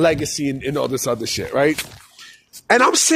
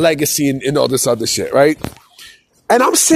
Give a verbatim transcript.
legacy and, and all this other shit, right? And I'm saying